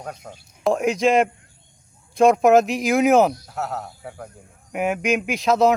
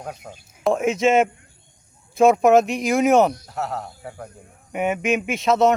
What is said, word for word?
এই যে চরপরাদি union BNP সাধারণ